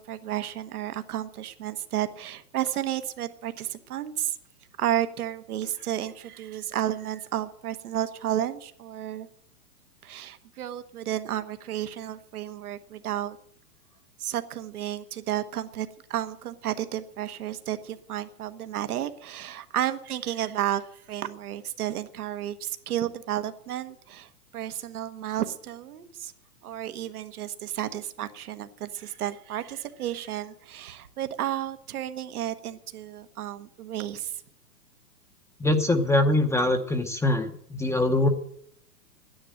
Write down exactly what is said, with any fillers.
progression or accomplishments that resonates with participants? Are there ways to introduce elements of personal challenge or growth within a recreational framework without succumbing to the compet- um, competitive pressures that you find problematic? I'm thinking about frameworks that encourage skill development, personal milestones, or even just the satisfaction of consistent participation without turning it into um, race. That's a very valid concern. The allure